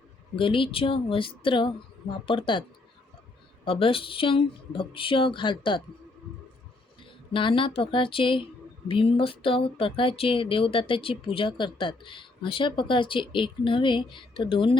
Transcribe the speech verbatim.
गलिच्छ वस्त्र वापरतात, अभक्षण भक्ष्य घालतात, नाना प्रकारचे बिंबस्त प्रकारचे देवताची पूजा करतात. अशा प्रकारचे एक नव्हे तर दोन